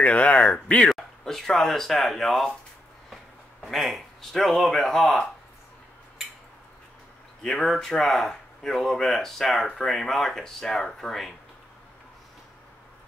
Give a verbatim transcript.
Look at that, beautiful. Let's try this out, y'all. Man, still a little bit hot. Give her a try. Get a little bit of that sour cream. I like that sour cream.